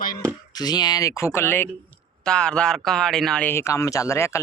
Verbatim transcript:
ਤੁਸੀਂ ਐ ਦੇਖੋ ਕੱਲੇ ਧਾਰਦਾਰ ਕਹਾੜੇ ਨਾਲ ਇਹ ਕੰਮ ਚੱਲ ਰਿਹਾ।